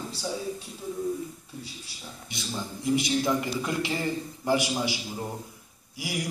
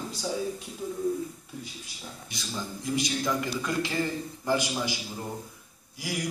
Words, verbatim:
감사의 기도를 드리십시다. 이승만 임시의장께도 그렇게 말씀하심으로 이